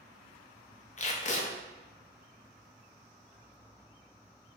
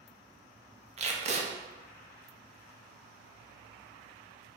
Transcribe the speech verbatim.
(no speech)